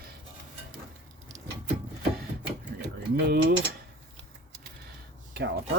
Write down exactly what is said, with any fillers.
We're going to remove the caliper.